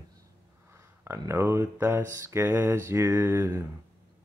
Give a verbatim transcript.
I know that that scares you.